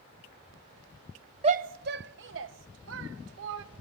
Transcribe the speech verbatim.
Mister Penis, turn toward